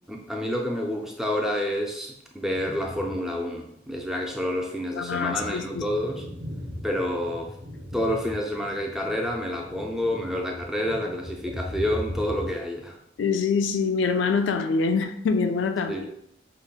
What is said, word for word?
A mí lo que me gusta ahora es ver la Fórmula Uno. Es verdad que solo los fines de Ah, semana sí, y no sí, sí. todos, pero todos los fines de semana que hay carrera me la pongo, me veo la carrera, la clasificación, todo lo que haya. Sí, sí, sí, mi hermano también, mi hermano también. Sí.